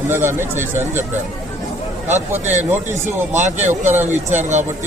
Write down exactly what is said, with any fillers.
ఉన్నదాన్ని చేశారని చెప్పారు. కాకపోతే నోటీసు మాకే ఒక్కరం ఇచ్చారు కాబట్టి